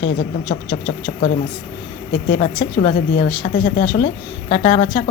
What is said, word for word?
এই যে একদম চকচক চকচক করে মাছ দেখতেই পাচ্ছেন। চুলাতে দেওয়ার সাথে সাথে আসলে কাটা বাছা